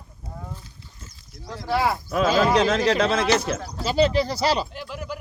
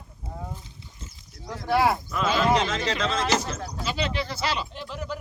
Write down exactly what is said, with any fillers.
ನನಗೆ ನನಗೆ ಡಬನ ಕೇಸ್ಗೆ ಡಬನ ಕೇಸ್ಗೆ ಸಾಲ